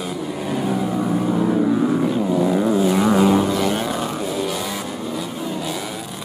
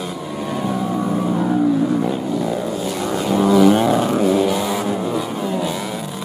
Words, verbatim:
(no speech)